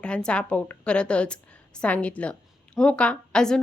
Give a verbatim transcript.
ओठांचा आपवट करतच सांगितलं, हो का, अजून